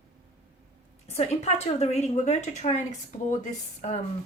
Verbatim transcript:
So in part two of the reading, we're going to try and explore this um,